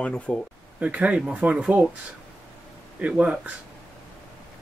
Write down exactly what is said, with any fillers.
Final thought. Okay, my final thoughts. It works.